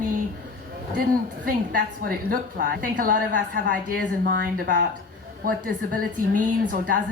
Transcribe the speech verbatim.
We didn't think that's what it looked like. I think a lot of us have ideas in mind about what disability means or doesn't.